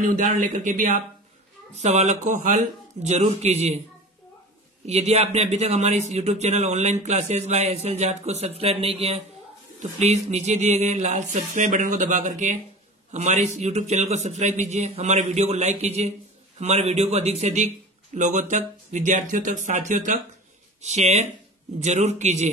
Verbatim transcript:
उदाहरण लेकर के भी आप सवालों को हल जरूर कीजिए। यदि आपने अभी तक हमारे इस YouTube channel online classes by S L Jat को सब्सक्राइब नहीं किया तो प्लीज नीचे दिए गए लाल सब्सक्राइब बटन को दबा करके हमारे इस यूट्यूब चैनल को सब्सक्राइब कीजिए, हमारे वीडियो को लाइक कीजिए, हमारे वीडियो को अधिक से अधिक लोगों तक, विद्यार्थियों तक, साथियों तक शेयर जरूर कीजिए।